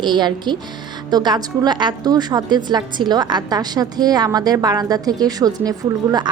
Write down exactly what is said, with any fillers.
এই আর কি। তো গাছগুলো এত সতেজ লাগছিল, আর তার সাথে আমাদের বারান্দা থেকে সজনে ফুলগুলো